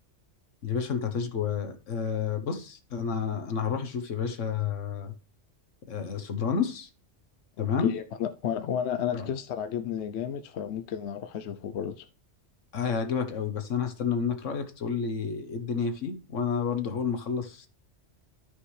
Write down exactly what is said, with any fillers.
يا باشا انت هتعيش جواه. آه بص، انا انا هروح اشوف يا باشا آه سوبرانوس. تمام. اوكي، انا وانا وانا انا ديكستر عاجبني جامد، فممكن اروح اشوفه برضه. هيعجبك قوي، بس انا هستنى منك رأيك تقول لي ايه الدنيا فيه، وانا برضو اول ما اخلص